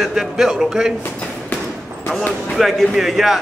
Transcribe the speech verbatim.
That belt, okay? I want you to like give me a yacht.